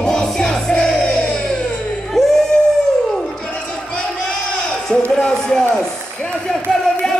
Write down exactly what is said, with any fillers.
¡Uh! ¡Muchas gracias, Palmas! ¡Son gracias! ¡Gracias, Perro Diablo!